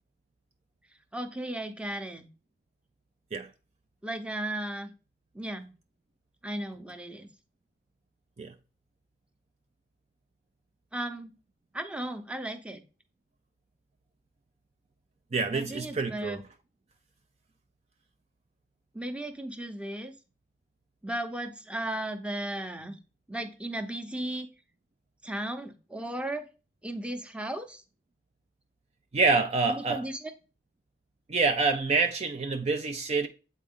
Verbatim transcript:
Okay, I got it. Yeah. Like uh yeah, I know what it is. Yeah. Um, I don't know. I like it. Yeah, I it's, it's think it's pretty better. cool. Maybe I can choose this. But what's uh the like in a busy town or in this house? Yeah, uh, Any uh condition? yeah, a mansion in a busy city.